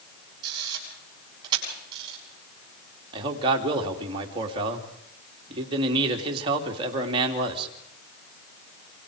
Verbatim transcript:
I hope God will help you, my poor fellow. You've been in need of his help if ever a man was.